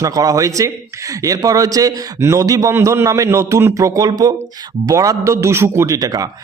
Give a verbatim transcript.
করা হয়েছে। এরপর হচ্ছে নদী বন্ধন নামে নতুন প্রকল্প, বরাদ্দ দুশো কোটি টাকা।